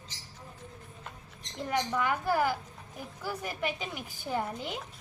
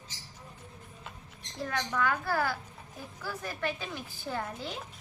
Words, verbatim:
ఇలా బాగా ఎక్కువసేపు అయితే మిక్స్ చేయాలి.